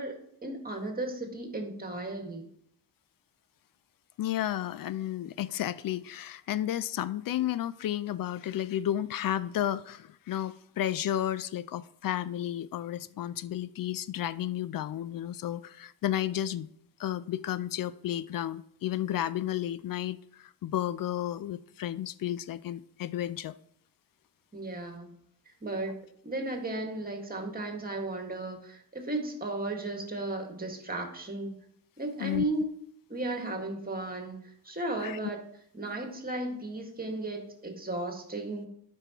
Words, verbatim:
in another city entirely. Yeah, and exactly. And there's something, you know, freeing about it. Like you don't have the, you know, pressures like of family or responsibilities dragging you down, you know. So the night just uh, becomes your playground. Even grabbing a late night burger with friends feels like an adventure. Yeah. But then again, like sometimes I wonder if it's all just a distraction. Like, I mean, we are having fun, sure, but nights like these can get exhausting.